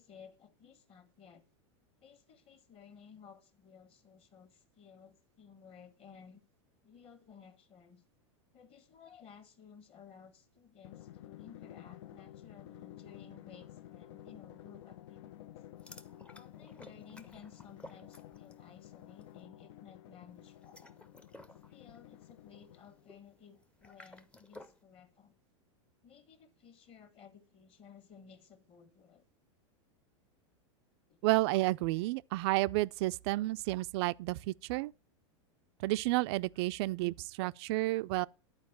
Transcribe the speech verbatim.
it, at least not yet. Face to face learning helps build social skills, teamwork, and real connections. Traditional classrooms allow students to interact naturally during breaks and you know group activities. Online learning can sometimes feel isolating if not managed well. Still, it's a great alternative when used correctly. Maybe the future of education is a mix of both worlds. Well, I agree. A hybrid system seems like the future. Traditional education gives structure, well,